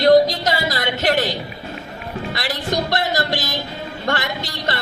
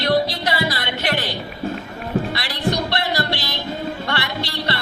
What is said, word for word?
योगिता नारखेडे आणि सुपर नंबरी भारती